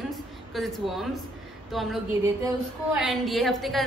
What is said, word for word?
because it's worms, तो हम लोग ये देते हैं उसको। एंड ये हफ्ते का